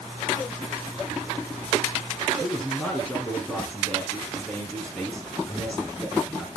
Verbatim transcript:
It was not a jumble of rocks and daisies, daisies, space,